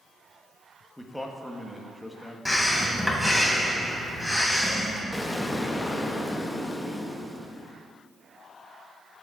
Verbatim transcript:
We thought for a minute, just after.